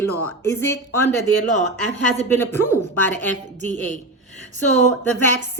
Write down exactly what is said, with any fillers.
law? Is it under their law? Has it been approved by the F D A? So the vaccine